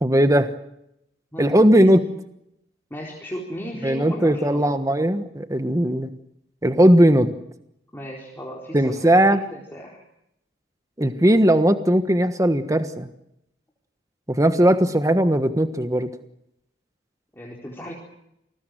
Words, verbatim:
طب ايه ده؟ مم. الحوت بينط. ماشي، شوف مين فيهم بينط يطلع المشهور. ميه ال... الحوت بينط. ماشي خلاص، في سلحفاة وفي تمساح. تمساح. الفيل لو نط ممكن يحصل كارثة، وفي نفس الوقت السلحفاة ما بتنطش برضه. يعني التمساح